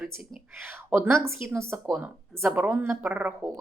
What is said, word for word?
тридцять днів. Однак, згідно з законом, заборонено перераховувати